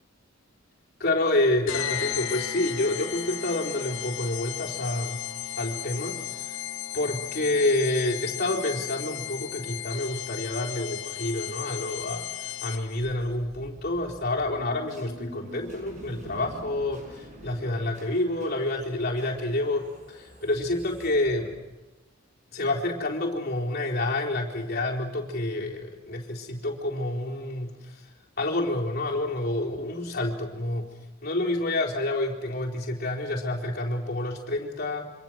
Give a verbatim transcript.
Claro, eh, gracias, Francisco. Pues sí, yo, yo justo estaba dándole un poco de vueltas a- al tema porque he estado pensando un poco que quizá me gustaría darle un giro, ¿no? a, lo- a- a mi vida en algún punto. Hasta ahora, bueno, ahora mismo estoy contento, ¿no? Con el trabajo, la ciudad en la que vivo, la vida que, la vida que llevo, pero sí siento que se va acercando como una edad en la que ya noto que necesito como un algo nuevo, ¿no? Algo nuevo, un salto, como no es lo mismo ya, o sea, ya voy- tengo veintisiete años, ya se va acercando un poco los treinta.